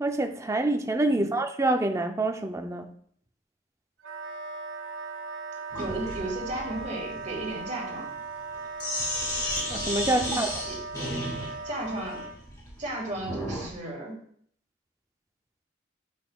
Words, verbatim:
而且彩礼钱，那女方需要给男方什么呢？有的有些家庭会给一点嫁妆。什么叫嫁妆？嫁妆，嫁妆就是